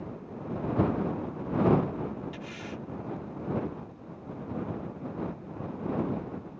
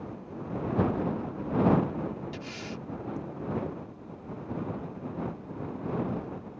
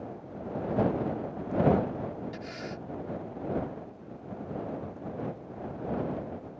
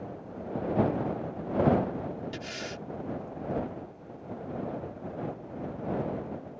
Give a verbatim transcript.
(no speech)